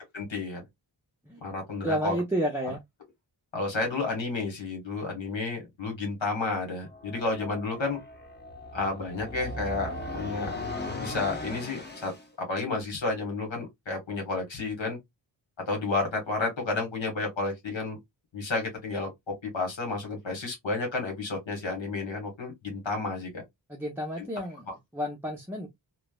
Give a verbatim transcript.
Berhenti ya, maraton Selama drakor. itu ya, Kak, ya? Kalau kalau saya dulu anime sih, dulu anime, dulu Gintama ada. Jadi kalau zaman dulu kan, eee, banyak ya kayak punya bisa ini sih sat apalagi mahasiswa zaman dulu kan kayak punya koleksi gitu kan, atau di warnet-warnet tuh kadang punya banyak koleksi kan, bisa kita tinggal copy paste masukin flashdisk banyak kan episodenya si anime ini kan, waktu itu Gintama sih, Kak. Oh, Gintama itu yang Gintama. One Punch Man?